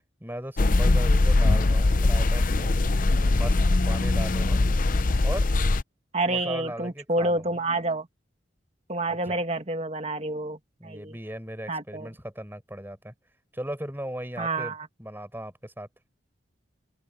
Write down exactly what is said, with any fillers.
मैं तो सिंपल सा इसको डाल रहा हूँ, बस पानी डालूंगा और अरे तुम छोड़ो, तुम आ जाओ, तुम आ जाओ मेरे घर पे, मैं बना रही हूँ। ये भी है, मेरे एक्सपेरिमेंट्स खतरनाक पड़ जाते हैं। चलो फिर मैं वहीं आके बनाता हूँ आपके साथ।